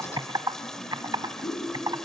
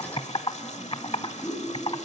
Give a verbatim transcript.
(no speech)